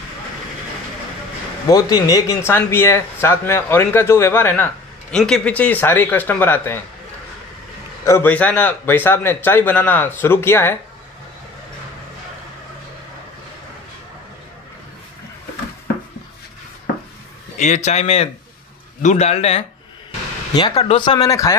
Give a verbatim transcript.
बहुत ही नेक इंसान भी है साथ में, और इनका जो व्यवहार है ना, इनके पीछे ही सारे कस्टमर आते हैं। भाई साहब ने भाई साहब ने चाय बनाना शुरू किया है। ये चाय में दूध डाल रहे हैं। यहाँ का डोसा मैंने खाया